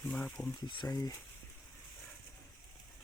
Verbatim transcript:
มาผมสิใส่